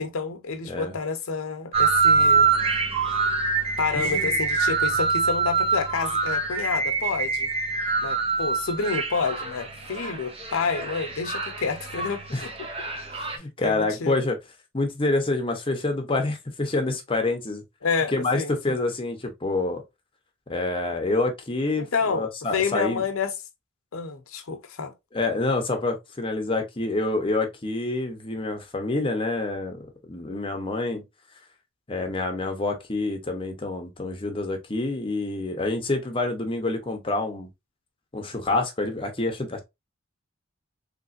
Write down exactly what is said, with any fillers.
Então, eles É. botaram essa, esse parâmetro assim de tipo, isso aqui você não dá pra pegar. Casa, é, cunhada, pode. Mas, pô, sobrinho, pode, né? Filho, pai, mãe, deixa aqui quieto, entendeu? Então, Caraca, tipo, poxa, muito interessante, mas fechando, pare- fechando esse parênteses, o que é, mais tu sim, fez sim. assim, tipo, é, eu aqui Então, sa- veio minha saí. mãe nessa. Ah, desculpa, fala. É, não, só para finalizar aqui, eu, eu aqui vi minha família, né? Minha mãe, é, minha, minha avó aqui também estão tão juntas aqui, e a gente sempre vai no domingo ali comprar um, um churrasco ali. Aqui é chu-